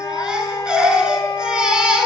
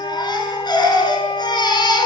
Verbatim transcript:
(no speech)